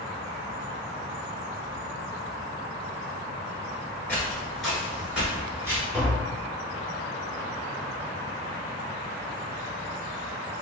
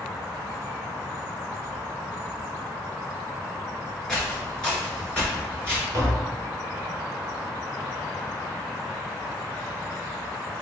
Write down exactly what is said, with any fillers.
(no speech)